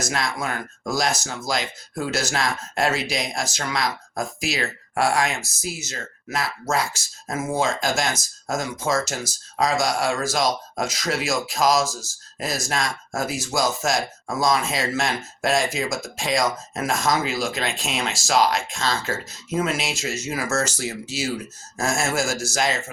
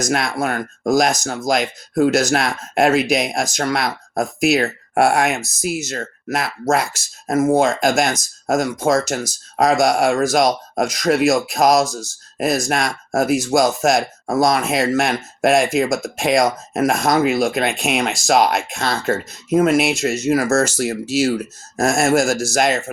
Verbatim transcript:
does not learn the lesson of life, who does not every day uh, surmount a fear. Uh, I am Caesar, not Rex, and war events of importance are the uh, result of trivial causes. It is not uh, these well-fed and long-haired men that I fear, but the pale and the hungry look. And I came, I saw, I conquered. Human nature is universally imbued uh, and with a desire for